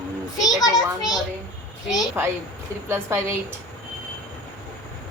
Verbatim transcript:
one ধরে three five three plus five eight